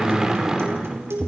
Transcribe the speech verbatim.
(no speech)